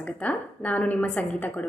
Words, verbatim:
ಸ್ವಾಗತ. ನಾನು ನಿಮ್ಮ ಸಂಗೀತ ಕೊಡು